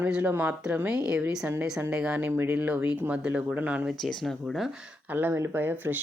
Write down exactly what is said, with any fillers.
non వెజ్లో మాత్రమే every Sunday Sunday కానీ మిడిల్లో వీక్ మధ్యలో కూడా నాన్ వెజ్ చేసినా కూడా అల్లం వెల్లిపాయ ఫ్రెష్